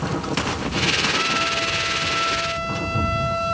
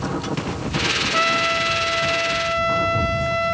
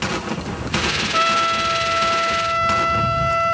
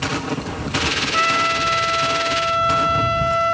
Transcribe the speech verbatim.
(no speech)